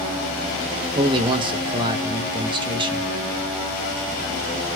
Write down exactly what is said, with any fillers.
Foley wants to fly on demonstration.